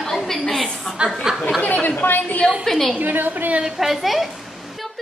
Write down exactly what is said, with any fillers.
Open this. I can't even find the opening. You want to open another present?